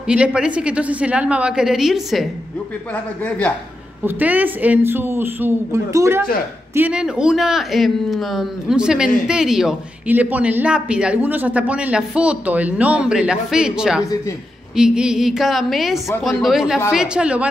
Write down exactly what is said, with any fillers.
¿Y les parece que entonces el alma va a querer irse? Ustedes en su, su cultura tienen una, eh, un cementerio y le ponen lápida, algunos hasta ponen la foto, el nombre, la fecha. Y, y, y cada mes, cuando es la fecha, lo van